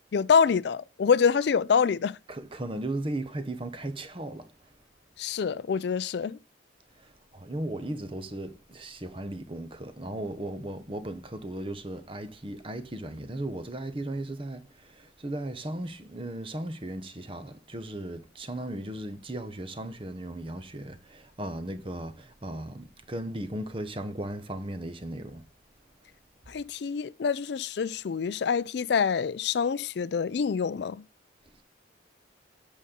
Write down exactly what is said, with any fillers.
有道理的，我会觉得它是有道理的。可可能就是这一块地方开窍了。是，我觉得是。哦，因为我一直都是喜欢理工科，然后我我我我本科读的就是 I T I T 专业，但是我这个 I T 专业是在是在商学嗯商学院旗下的，就是相当于就是既要学商学的内容，也要学呃那个呃跟理工科相关方面的一些内容。I T 那就是是属于是 I T 在商学的应用吗？